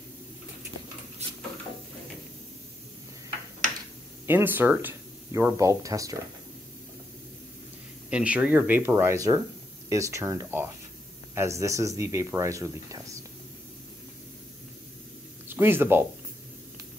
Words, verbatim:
Insert your bulb tester. Ensure your vaporizer is turned off, as this is the vaporizer leak test. Squeeze the bulb.